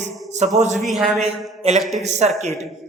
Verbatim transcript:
suppose we have a electric circuit